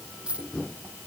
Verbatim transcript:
(no speech)